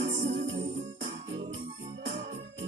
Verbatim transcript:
(no speech)